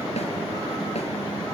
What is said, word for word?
(no speech)